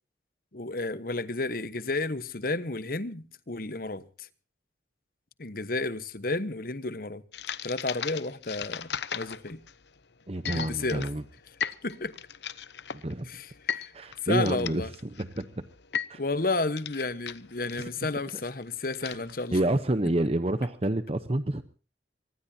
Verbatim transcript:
و- آه، ولا الجزائر ايه؟ الجزائر والسودان والهند والامارات. الجزائر والسودان والهند والامارات. ثلاثة عربية وواحدة نيجيرية. تمام هندسية قصدي. تمام. ايه يا سهلة عم ده؟ والله. والله العظيم يعني يعني مش سهلة أوي الصراحة، بس هي سهلة إن شاء هي الله. اصلا هي الامارات احتلت اصلا؟